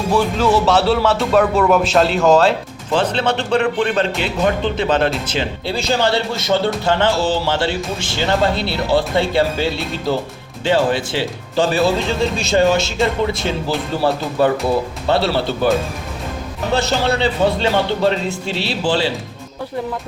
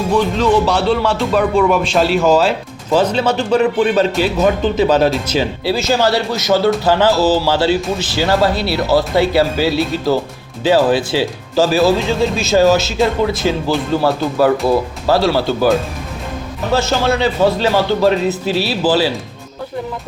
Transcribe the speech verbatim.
বজলু ও বাদল মাতুব্বর প্রভাবশালী হওয়ায় ফজলে মাতুব্বরের পরিবারকে ঘর তুলতে বাধা দিচ্ছেন। এ বিষয়ে মাদারীপুর সদর থানা ও মাদারীপুর সেনাবাহিনীর অস্থায়ী ক্যাম্পে লিখিত দেওয়া হয়েছে। তবে অভিযোগের বিষয়ে অস্বীকার করেছেন বজলু মাতুব্বর ও বাদল মাতুব্বর। সংবাদ সম্মেলনে ফজলে মাতুব্বরের স্ত্রী বলেন,